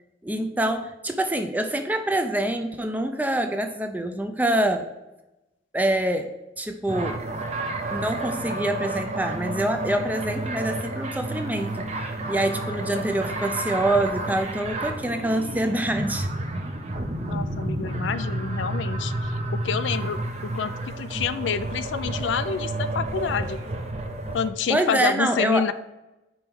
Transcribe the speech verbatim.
Então, tipo assim, eu sempre apresento, nunca, graças a Deus, nunca, eh, tipo, não consegui apresentar, mas eu eu apresento, mas é sempre um sofrimento. E aí, tipo, no dia anterior eu fico ansiosa e tal, então eu tô aqui naquela ansiedade. Nossa, amiga, eu imagino, realmente. Porque eu lembro o quanto que tu tinha medo, principalmente lá no início da faculdade, quando tinha que Pois fazer é, algum não, eu seminário.